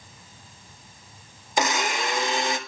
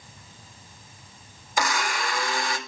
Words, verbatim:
(no speech)